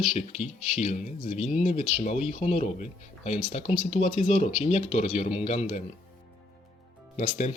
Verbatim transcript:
Szybki, silny, zwinny, wytrzymały i honorowy, mając taką sytuację z oroczym jak Thor z Jormungandem. Następnie